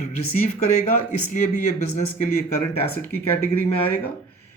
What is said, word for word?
Receive करेगा, इसलिए भी ये बिजनेस के लिए करंट एसेट की कैटेगरी में आएगा।